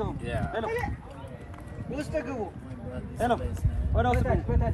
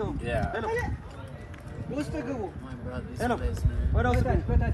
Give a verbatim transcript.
Yeah. Hello. My brother's place, man. What else?